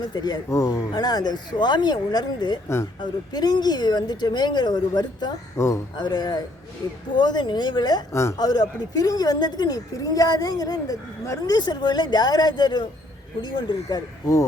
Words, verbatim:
தெரியாது. ஆனா அந்த சுவாமியை உணர்ந்து அவரு பிரிஞ்சு வந்துட்டோமேங்கிற ஒரு வருத்தம் அவரை எப்போதும் நினைவுல அவரு அப்படி பிரிஞ்சு வந்ததுக்கு நீ பிரிஞ்சாதேங்கிற இந்த மருந்தீஸ்வரர் கோயில தியாகராஜர் குடிகொண்டு இருக்காரு.